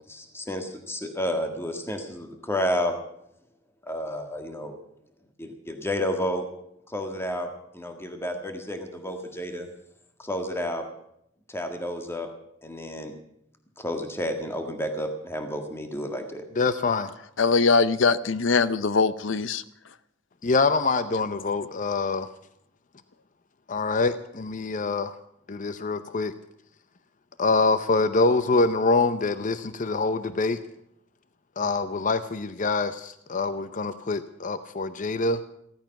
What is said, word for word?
census, uh, do a census of the crowd. Uh, you know, give, give Jada a vote, close it out. You know, give about thirty seconds to vote for Jada, close it out, tally those up, and then close the chat and open back up and have them vote for me. Do it like that. That's fine. L A I, you got? Could you handle the vote, please? Yeah, I don't mind doing the vote. Uh, all right, let me uh, do this real quick. Uh, for those who are in the room that listen to the whole debate, uh, would like for you guys, uh, we're gonna put up for Jada